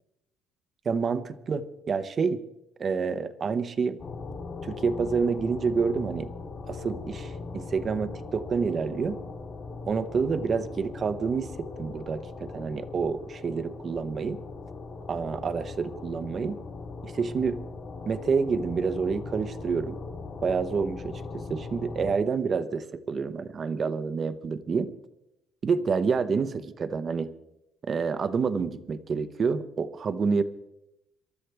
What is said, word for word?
Ya, mantıklı. Ya, şey, eee, aynı şeyi Türkiye pazarına girince gördüm, hani, asıl iş Instagram ve TikTok'tan ilerliyor. O noktada da biraz geri kaldığımı hissettim burada hakikaten, hani, o şeyleri kullanmayı, aaa, araçları kullanmayı. İşte, şimdi Meta'ya girdim, biraz orayı karıştırıyorum. Bayağı zormuş açıkçası. Şimdi A I'dan biraz destek alıyorum, hani, hangi alanda ne yapılır diye. Bir de derya deniz hakikaten, hani, eee, adım adım gitmek gerekiyor. O ha bunu yap